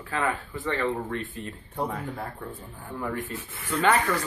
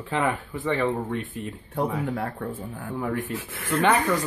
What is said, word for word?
Kind of, was like a little refeed. Tell them my, the macros on that. My refeed. So macros.